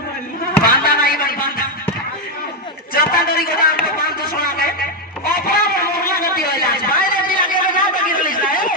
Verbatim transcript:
बांधा नहीं भाई बांधा जता डरी गोटा हमको बांध तो सुना के ओपरा में मोहला गति होला बाहर भी आगे बजा के गिरलिस है।